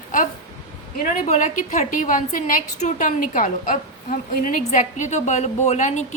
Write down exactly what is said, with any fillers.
अब इन्होंने बोला कि थर्टी वन से नेक्स्ट टू टर्म निकालो। अब हम इन्होंने एग्जैक्टली तो बोला नहीं कि